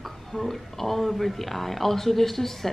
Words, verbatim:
coat all over the eye. Also, just to set